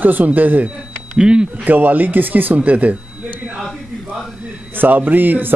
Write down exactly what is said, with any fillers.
को सुनते थे? कव्वाली किसकी सुनते थे? साबरी